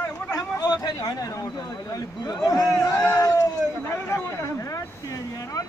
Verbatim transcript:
ओठा हैन हैन ओठा अलि बुढो